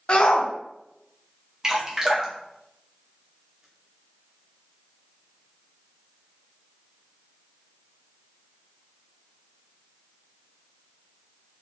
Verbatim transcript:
(no speech)